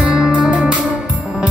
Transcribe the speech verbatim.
(no speech)